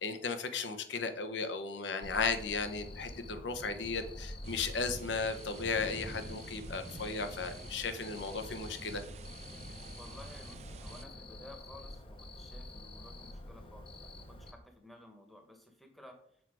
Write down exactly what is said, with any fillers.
يعني أنت ما فيكش مشكلة أوي أو يعني عادي يعني حتّة الرُفع ديّة مش أزمة، طبيعي أي حد ممكن يبقى رفيّع، فمش شايف إن الموضوع فيه مشكلة؟ والله بُص، هو أنا في البداية خالص ما كنتش شايف إن الموضوع فيه مشكلة خالص، يعني ما كنتش حتى في دماغي الموضوع، بس الفكرة